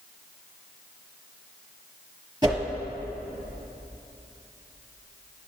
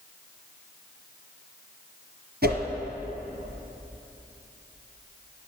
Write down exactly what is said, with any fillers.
(no speech)